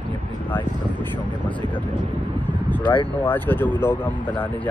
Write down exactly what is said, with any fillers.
अपनी अपनी लाइफ में खुश होंगे, मज़े कर रहे होंगे। सो राइट नो आज का जो व्लॉग हम बनाने जा